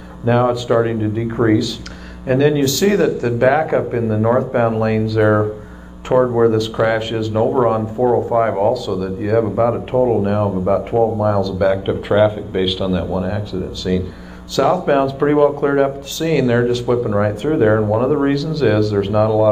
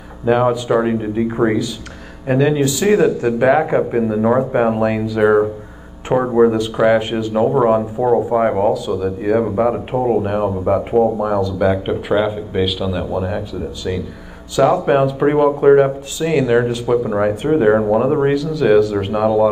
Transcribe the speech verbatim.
Now it's starting to decrease. And then you see that the backup in the northbound lanes there toward where this crash is, and over on four oh five also, that you have about a total now of about twelve miles of backed up traffic based on that one accident scene. Southbound's pretty well cleared up at the scene. They're just whipping right through there, and one of the reasons is there's not a lot